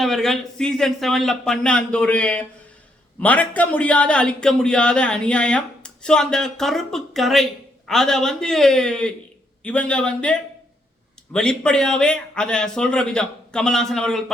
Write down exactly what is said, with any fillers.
அவர்கள் சீசன் செவன்ல பண்ண அந்த ஒரு மறக்க முடியாத அழிக்க முடியாத அநியாயம். ஸோ அந்த கருப்பு கரை அதை வந்து இவங்க வந்து வெளிப்படையாகவே அதை சொல்ற விதம் கமல்ஹாசன் அவர்கள்